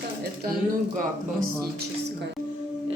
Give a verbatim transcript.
Это нуга классическая.